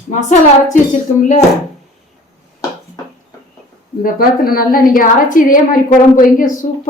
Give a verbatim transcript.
மசாலா அரைச்சி வச்சிருக்கோம்ல, இந்த பழத்தில் நல்லா நீங்கள் அரைச்சி இதே மாதிரி குழம்பு வைங்க, சூப்பர்.